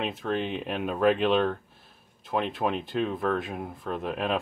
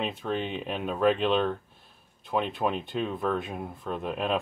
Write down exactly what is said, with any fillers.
twenty-three and the regular twenty twenty-two version for the N F L.